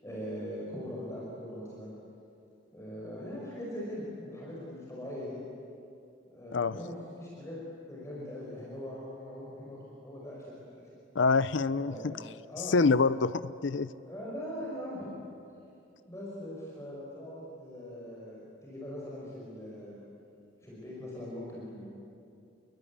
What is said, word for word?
آآ كورة لعب كورة مثلًا، آآ يعني حاجات زي كده، الحاجات الطبيعية دي. آآ آه. إنّما ما فيش حاجات جامدة أوي يعني هو هو هو هو هو ده آخرنا للأسف. آه يعني آآ آه. السِن برضه أكيد. آآ لا يا عم بس فتقعد تيجي بقى مثلًا في ال في البيت مثلًا ممكن